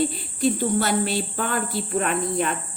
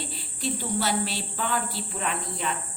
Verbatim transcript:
किंतु मन में बाढ़ की पुरानी याद